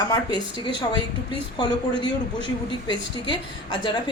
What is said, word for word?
আমার পেজটিকে সবাই একটু প্লিজ ফলো করে দিও, রূপসী বুটিক পেজটিকে। আর যারা